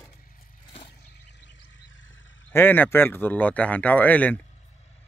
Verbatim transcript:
Heinäpelto tulee tähän. Tää on eilen